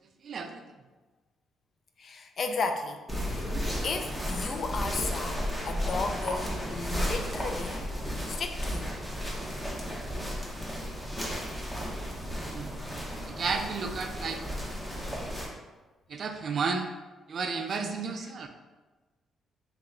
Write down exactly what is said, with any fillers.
Feel everything. Exactly. If you are sad, a dog will literally stick to you. A cat will look at like, get up, human. You are embarrassing yourself.